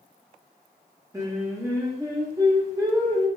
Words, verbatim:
Mm-hmm.